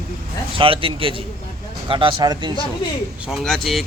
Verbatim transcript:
সাড়ে তিন কেজি, কাটা সাড়ে তিনশো, সঙ্গে আছে